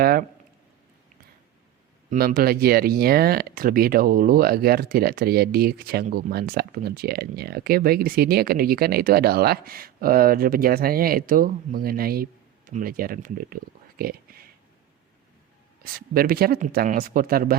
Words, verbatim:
mempelajarinya terlebih dahulu agar tidak terjadi kecanggungan saat pengerjaannya. Oke, baik, di sini akan diujikan itu adalah uh, dari penjelasannya itu mengenai pembelajaran penduduk. Oke. Berbicara tentang seputar bahasa